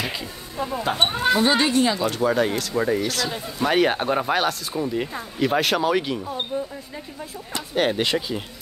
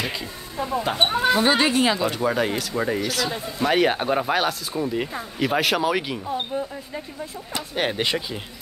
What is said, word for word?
Aqui. Tá bom. Tá. Vamos ver o do Iguinho agora. Pode guardar esse, guarda esse. Maria, agora vai lá se esconder tá. E vai chamar o Iguinho. Ó, esse daqui vai ser o próximo. É, deixa aqui.